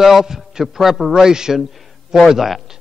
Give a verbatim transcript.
yourself to preparation for that.